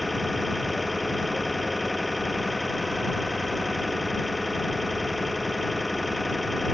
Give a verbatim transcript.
(no speech)